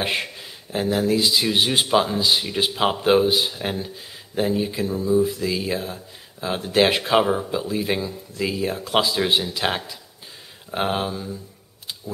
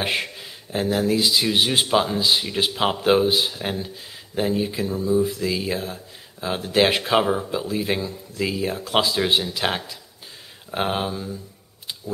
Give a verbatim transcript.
And then these two Zeus buttons, you just pop those, and then you can remove the, uh, uh, the dash cover, but leaving the uh, clusters intact. Um,